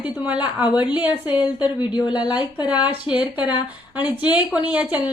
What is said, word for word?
ती तुम्हाला आवडली असेल तर व्हिडिओला लाईक करा, शेअर करा आणि जे कोणी या चॅनल